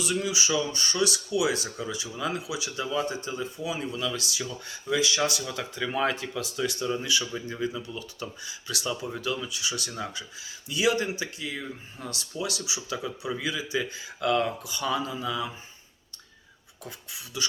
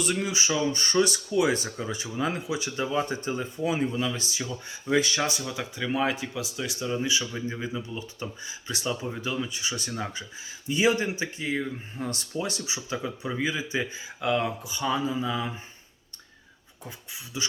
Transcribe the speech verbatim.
Розумів, що щось коїться, коротше, вона не хоче давати телефон, і вона весь, його, весь час його так тримає, типу, з тої сторони, щоб не видно було, хто там прислав повідомлення чи щось інакше. Є один такий спосіб, щоб так от провірити а, кохану на в